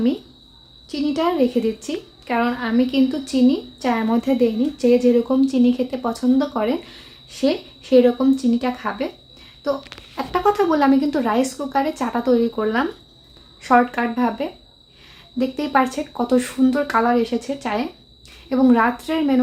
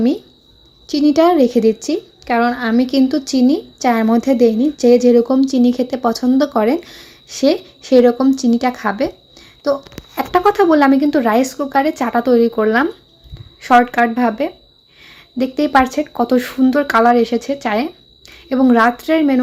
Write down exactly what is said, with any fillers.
আমি চিনিটা রেখে দিচ্ছি, কারণ আমি কিন্তু চিনি চায়ের মধ্যে দেইনি। যে যেরকম চিনি খেতে পছন্দ করেন সে সেই রকম চিনিটা খাবে। তো একটা কথা বললাম, আমি কিন্তু রাইস কুকারে চাটা তৈরি করলাম শর্টকাটভাবে। দেখতেই পারছেন কত সুন্দর কালার এসেছে চায়ে। এবং রাত্রের মেনু